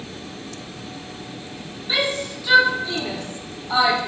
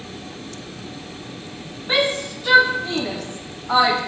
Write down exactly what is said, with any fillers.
Mister Venus, I